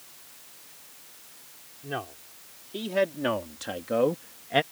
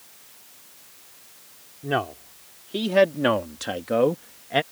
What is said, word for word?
No, he had known Tycho, and